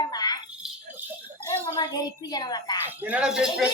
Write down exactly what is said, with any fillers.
என்னடா